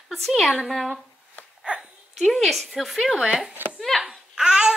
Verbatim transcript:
Wat zie je allemaal? Die, je ziet heel veel, hè? Ja.